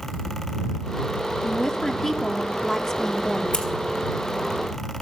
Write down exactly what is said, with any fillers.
I'm with my people when the black screen broke.